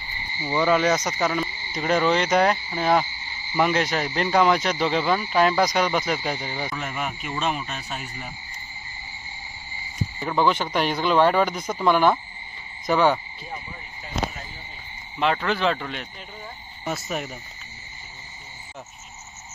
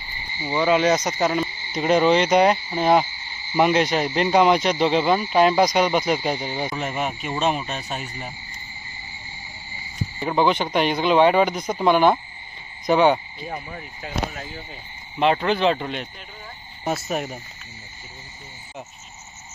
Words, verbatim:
वर आले असतात कारण तिकडे रोहित आहे आणि हा मंगेश आहे. बिनकामाचे आहेत दोघे पण, टाइमपास करत बसलेत काहीतरी. बस केवढा मोठा आहे साईजला. इकडे बघू शकता हे सगळं वाईट वाईट दिसतात तुम्हाला ना. स बघा बाटरुलेच बाटरुले आहेत मस्त एकदम.